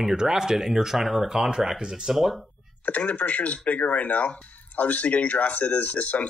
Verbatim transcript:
when you're drafted and you're trying to earn a contract? Is it similar? I think the pressure is bigger right now. Obviously, getting drafted is, is something